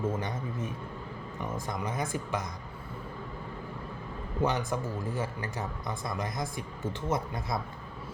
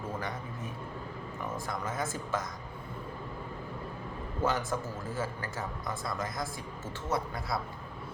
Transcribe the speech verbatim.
ดูนะพี่เอาสามร้อยห้าสิบบาทวานสบู่เลือดนะครับเอาสามร้อยห้าสิบปูทวดนะครับ